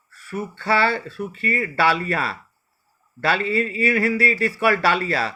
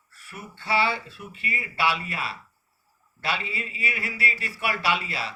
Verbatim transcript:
सूखा सूखी डालियाँ, डाली इन इन हिंदी इट इज कॉल्ड डालिया।